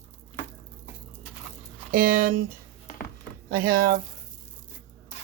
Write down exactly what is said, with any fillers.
And I have